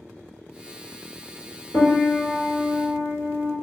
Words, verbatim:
(no speech)